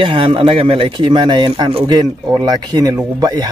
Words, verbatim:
han anaga meel ay ka iimaanayeen aan ogeyn oo laakiin lagu baahi